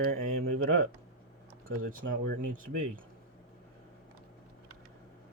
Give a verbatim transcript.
and move it up because it's not where it needs to be.